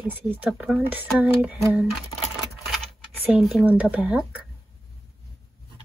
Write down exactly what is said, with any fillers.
this is the front side and same thing on the back.